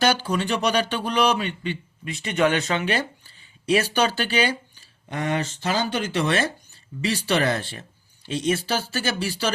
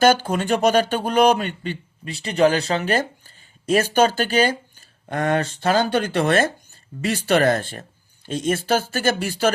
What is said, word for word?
অর্থাৎ খনিজ পদার্থগুলো বৃষ্টির জলের সঙ্গে এ স্তর থেকে স্থানান্তরিত হয়ে বি স্তরে আসে। এই স্তর থেকে বি স্তরে